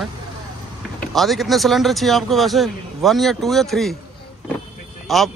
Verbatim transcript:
आदि कितने सिलेंडर चाहिए आपको वैसे? वन या टू या थ्री? आप